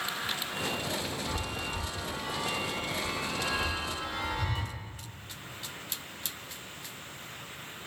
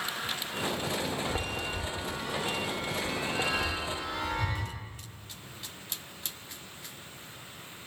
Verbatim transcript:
(no speech)